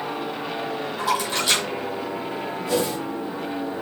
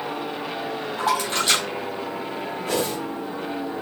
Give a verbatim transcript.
(no speech)